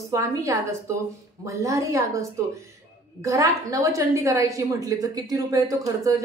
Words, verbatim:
स्वामी याग असतो, मल्हारी याग असतो. घरात नवचंडी करायची म्हटली तर किती रुपये तो खर्च